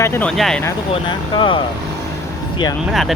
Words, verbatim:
ใกล้ถนนใหญ่นะทุกคนนะก็เสียงมันอาจจะ